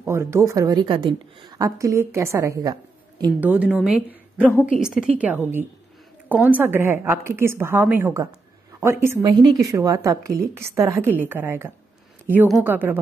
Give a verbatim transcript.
और दो फरवरी का दिन आपके लिए कैसा रहेगा। इन दो दिनों में ग्रहों की स्थिति क्या होगी, कौन सा ग्रह आपके किस भाव में होगा और इस महीने की शुरुआत आपके लिए किस तरह की लेकर आएगा। योगों का प्रभाव